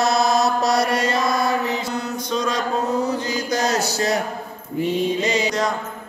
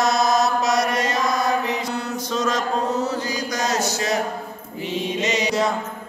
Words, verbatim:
परया विष्णुसुरपूजितस्य वीरेन्द्र